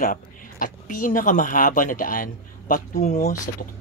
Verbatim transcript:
at pinakamahaba na daan patungo sa tuktok.